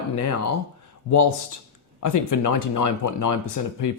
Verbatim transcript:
Now, whilst I think for ninety-nine point nine percent of people,